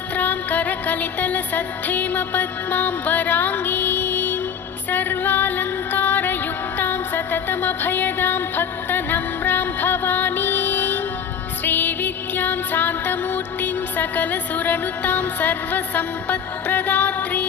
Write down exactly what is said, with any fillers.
करकलितलसद्धेमपद्मां वराङ्गीं सर्वालङ्कारयुक्तां सततमभयदां भक्तनम्रां भवानीं श्रीविद्यां शान्तमूर्तिं सकलसुरनुतां सर्वसम्पत्प्रदात्रीं